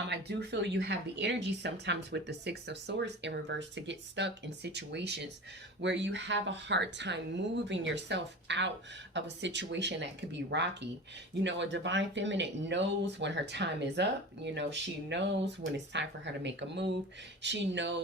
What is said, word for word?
Um, I do feel you have the energy sometimes with the Six of Swords in reverse to get stuck in situations where you have a hard time moving yourself out of a situation that could be rocky. You know, a divine feminine knows when her time is up. You know, she knows when it's time for her to make a move. She knows